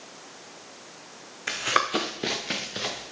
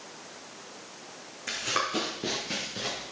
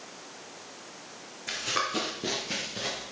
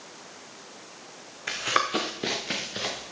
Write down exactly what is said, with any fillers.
(no speech)